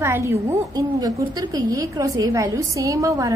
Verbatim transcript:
வேல்யூவும் இங்க கொடுத்திருக்க a cross a வேல்யூ சேமா வர